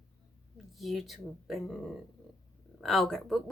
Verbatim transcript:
YouTube and oh, okay, but